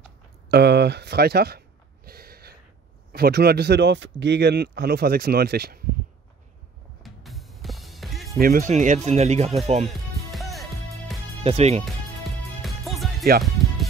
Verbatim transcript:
Äh, Freitag. Fortuna Düsseldorf gegen Hannover sechsundneunzig. Wir müssen jetzt in der Liga performen. Deswegen. Ja.